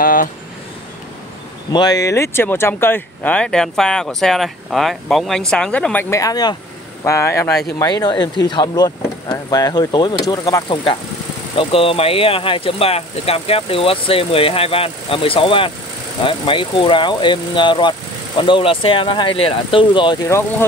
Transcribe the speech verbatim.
mười lít trên một trăm cây. Đấy, đèn pha của xe này. Đấy, bóng ánh sáng rất là mạnh mẽ nhá. Và em này thì máy nó êm thi thầm luôn. Đấy, về hơi tối một chút các bác thông cảm. Động cơ máy hai chấm ba thì cam kép đê u xê mười hai van, à mười sáu van. Đấy, máy khô ráo êm ruột. Còn đâu là xe nó hai lẻ tư rồi thì nó cũng hơi